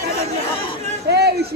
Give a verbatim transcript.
Hey,